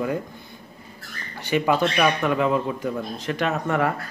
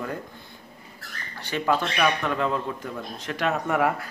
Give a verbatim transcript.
করে সেই পাথরটা আপনারা ব্যবহার করতে পারেন। সেটা আপনারা